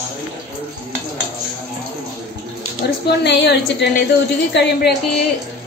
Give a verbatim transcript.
ഒരു സ്പൂൺ നെയ്യ് ഒഴിച്ചിട്ടുണ്ട്. ഇത് ഉരുകി കഴിയുമ്പോഴേക്ക്